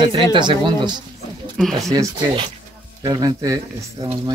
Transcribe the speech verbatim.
treinta segundos. Así es que realmente estamos muy